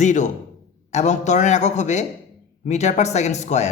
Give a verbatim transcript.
Zero এবং ত্বরণের একক হবে মিটার পার সেকেন্ড স্কোয়ার।